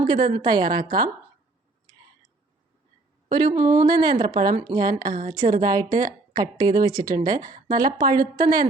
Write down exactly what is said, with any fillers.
നമുക്കിതൊന്ന് തയ്യാറാക്കാം. ഒരു മൂന്ന് നേന്ത്രപ്പഴം ഞാൻ ചെറുതായിട്ട് കട്ട് ചെയ്ത് വെച്ചിട്ടുണ്ട്. നല്ല പഴുത്ത നേന്ത്ര